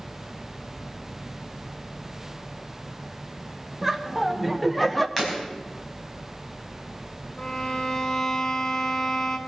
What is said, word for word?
(no speech)